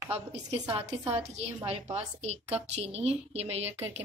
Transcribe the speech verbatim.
अब इसके साथ ही साथ ये हमारे पास एक कप चीनी है, ये मेजर करके